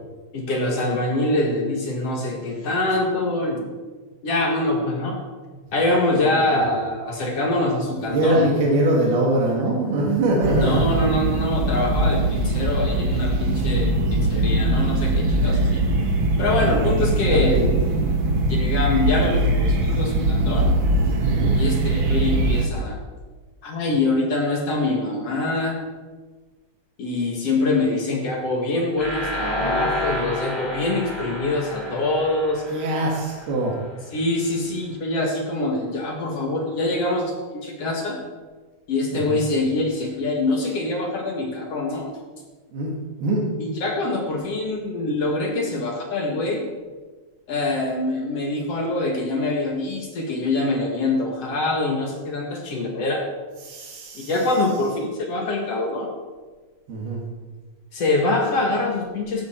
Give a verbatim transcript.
y que los albañiles les dicen no sé qué tanto. Ya, bueno, pues no. Ahí vamos ya acercándonos a su Y era el cantón. ingeniero de la obra, ¿no? No, no, no, no, no, trabajaba de pizzero ahí en una pinche pizzería, ¿no? No sé qué chingados hacía. Pero bueno, el punto es Está que bien. llegan, ya me lo puso a su cantón y este güey empieza, ay, ahorita no está mi mamá y siempre me dicen que hago bien buenos trabajos, los dejo bien exprimidos a todos. ¡Qué asco! Sí, sí, sí, yo ya así como de, ya, por favor, ya llegamos a su pinche casa y este güey seguía y seguía y no se quería bajar de mi carro, ¿no? Mm, mm. Y ya cuando por fin logré que se bajara el güey, eh, me, me dijo algo de que ya me había visto y que yo ya me lo había antojado y no sé qué tantas chingaderas. Y ya cuando por fin se baja el cabrón, Ujú. se baja, agarra sus pinches